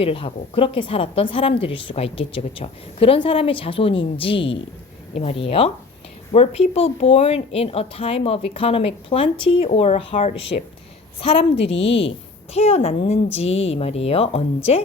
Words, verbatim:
를 하고 그렇게 살았던 사람들일 수가 있겠죠. 그렇죠? 그런 사람의 자손인지 이 말이에요. Were people born in a time of economic plenty or hardship? 사람들이 태어났는지 이 말이에요. 언제?